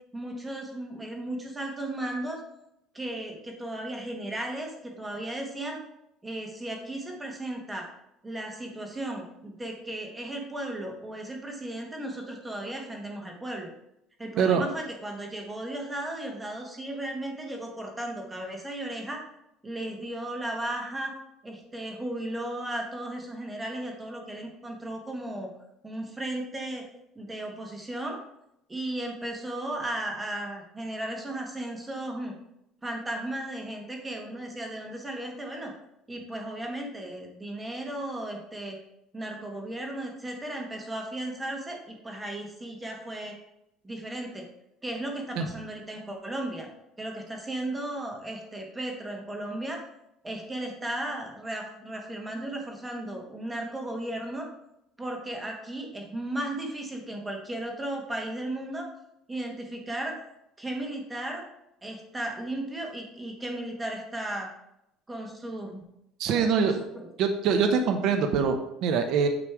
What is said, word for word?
muchos, mm, eh, muchos altos mandos que, que todavía generales, que todavía decían, eh, si aquí se presenta la situación de que es el pueblo o es el presidente, nosotros todavía defendemos al pueblo. El problema Pero, fue que cuando llegó Diosdado, Diosdado sí realmente llegó cortando cabeza y oreja, les dio la baja, este, jubiló a todos esos generales y a todo lo que él encontró como un frente de oposición y empezó a, a generar esos ascensos mm, fantasmas de gente que uno decía, ¿de dónde salió este? Bueno, y pues obviamente dinero, este, narcogobierno, etcétera, empezó a afianzarse y pues ahí sí ya fue diferente. ¿Qué es lo que está eh, pasando ahorita en Colombia? Que lo que está haciendo este Petro en Colombia es que le está reaf- reafirmando y reforzando un narcogobierno porque aquí es más difícil que en cualquier otro país del mundo identificar qué militar está limpio y, y qué militar está con sus, sí, no, con yo, sus... yo, yo, yo te comprendo, pero mira,